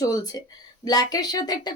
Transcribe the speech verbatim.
চলছে। ব্ল্যাকের সাথে একটা